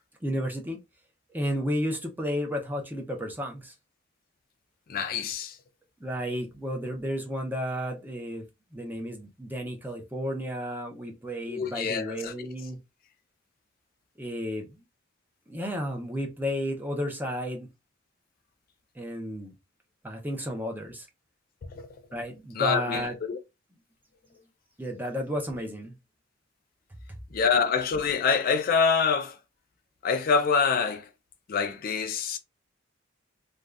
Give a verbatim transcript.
university, and we used to play Red Hot Chili Pepper songs. Nice. Like, well, there, there's one that uh, the name is Danny California. We played Oh By the yeah, that's amazing. Way. Uh, yeah, um, we played Other Side, and I think some others, right? No, really. But yeah, that, that was amazing. Yeah, actually, I I have I have like like this.